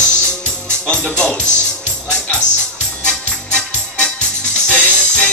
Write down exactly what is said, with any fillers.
on the boats like us.